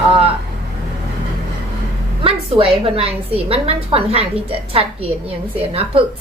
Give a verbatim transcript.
เอ่อมันสวยเพิ่นว่าจังซี่มันมันค่อนข้างที่จะชัดเจนอย่างเสียเนาะ